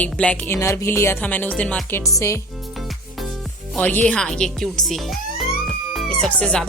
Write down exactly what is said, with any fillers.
एक black inner भी लिया था मैंने उस दिन मार्केट से। और ये हाँ ये क्यूट सी, ये सबसे ज्यादा